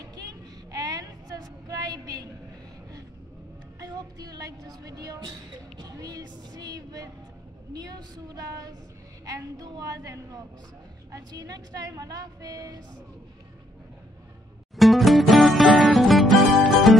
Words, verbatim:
liking and subscribing. I hope you like this video. We'll see with new surahs and du'as and vlogs. I'll see you next time. Allah Hafiz.